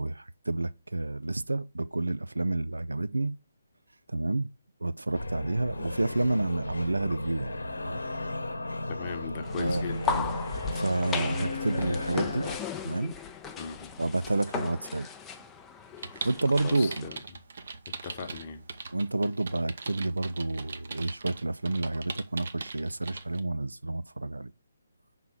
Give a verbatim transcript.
هكتب لك لستة بكل الافلام اللي عجبتني، تمام، واتفرجت عليها، وفي افلام انا عامل لها ريفيو يعني. تمام، ده كويس جدا. فهكتب لك وادخلك في الأطفال. انت برضو خلاص تمام. اتفقنا يعني. وانت برضو بكتب لي برضو شوية الافلام اللي عجبتك، وانا اخش اسرش عليهم وانزلهم اتفرج عليهم.